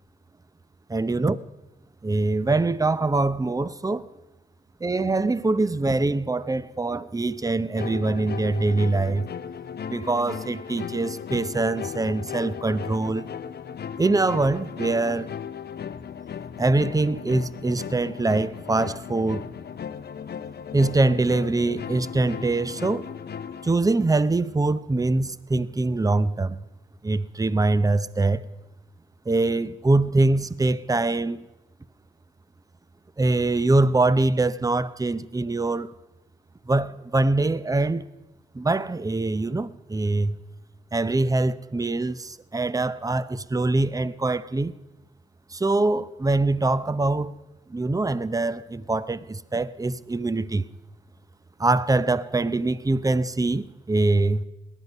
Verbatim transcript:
And you know, eh, when we talk about more, so a healthy food is very important for each and everyone in their daily life because it teaches patience and self control. In a world where everything is instant, like fast food, instant delivery, instant taste, so choosing healthy food means thinking long term. It reminds us that a good things take time. A, your body does not change in your one one day, and but uh, you know uh, every health meals add up uh, slowly and quietly. So when we talk about, you know, another important aspect is immunity. After the pandemic, you can see uh,